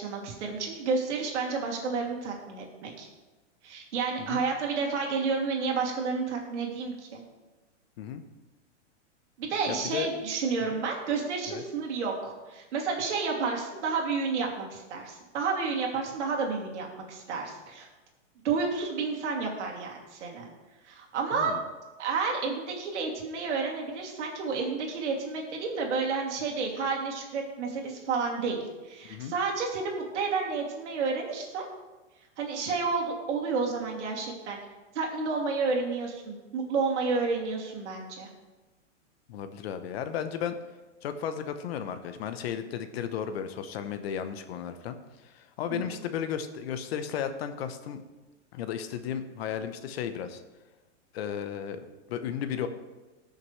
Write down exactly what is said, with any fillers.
yaşamak isterim. Çünkü gösteriş bence başkalarını tatmin etmek. Yani hayata bir defa geliyorum ve niye başkalarını tatmin edeyim ki? Hı hı. Bir de ya şey bir de... düşünüyorum ben, gösterişin evet. sınırı yok. Mesela bir şey yaparsın, daha büyüğünü yapmak istersin. Daha büyüğünü yaparsın, daha da büyüğünü yapmak istersin. Doyumsuz bir insan yapar yani seni. Ama eğer elindekiyle yetinmeyi öğrenebilirsen, ki bu elindekiyle yetinmek dediğim de böyle hani şey değil, haline şükret meselesi falan değil. Hı hı. Sadece seni mutlu edenle yetinmeyi öğrenirsen, hani şey ol, oluyor o zaman gerçekten. Tatmin olmayı öğreniyorsun, mutlu olmayı öğreniyorsun bence. Olabilir abi. Eğer bence ben çok fazla katılmıyorum arkadaşım. Hani şey dedikleri doğru, böyle sosyal medyada yanlış konular falan. Ama benim işte böyle göster gösterişli hayattan kastım ya da istediğim hayalim işte şey biraz. Ee, böyle ünlü biri